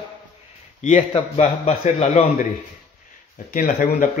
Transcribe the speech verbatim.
y esta va, va a ser la Londres, aquí en la segunda planta.